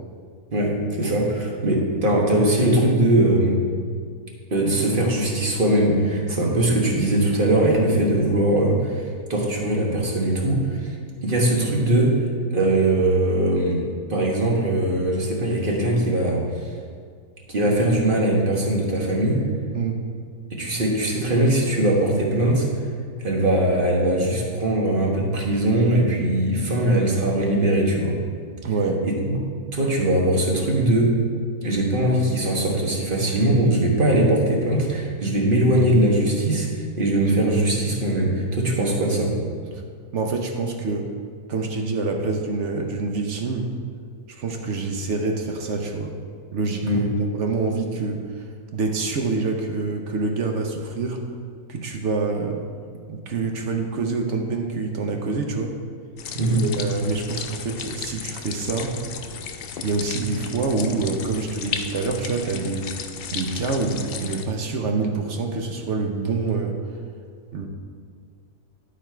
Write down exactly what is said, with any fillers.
Ouais, c'est ça. Mais t'as, t'as aussi le truc de, euh, euh, de se faire justice soi-même. C'est un peu ce que tu disais tout à l'heure avec le fait de vouloir euh, torturer la personne et tout. Il y a ce truc de, euh, par exemple, euh, je sais pas, il y a quelqu'un qui va, qui va faire du mal à une personne de ta famille, Mm. et tu sais, tu sais très bien que si tu vas porter plainte, elle va, elle va juste prendre un peu de prison, et puis fin, elle sera libérée, tu vois. Ouais. Et toi, tu vas avoir ce truc de, j'ai pas envie qu'il s'en sorte aussi facilement, donc je vais pas aller porter plainte, je vais m'éloigner de la justice, et je vais me faire justice moi-même. Toi, tu penses quoi de ça? Mais en fait, je pense que, comme je t'ai dit, à la place d'une d'une victime, je pense que j'essaierai de faire ça, tu vois. Logiquement, Hmm. t'as vraiment envie que d'être sûr déjà que, que le gars va souffrir, que tu vas, que tu vas lui causer autant de peine qu'il t'en a causé, tu vois. Mais, Mhm. euh, mais je pense qu'en fait, si tu fais ça, il y a aussi des fois où, euh, comme je te l'ai dit tout à l'heure, tu vois, tu as des, des cas où on n'est pas sûr à mille pour cent que ce soit le bon, euh, le